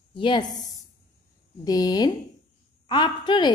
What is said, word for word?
Yes. Then after